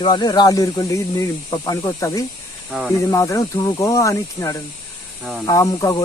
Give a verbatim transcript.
వాళ్ళు రాళ్ళు ఇరుకుండి పనికొస్తుంది, ఇది మాత్రం తువ్వుకో అని ఇచ్చినాడు. ఆ ముక్క